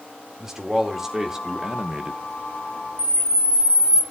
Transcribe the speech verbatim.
Mister Waller's face grew animated.